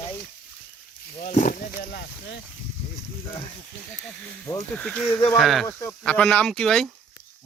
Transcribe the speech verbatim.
আপনার নাম কি ভাই?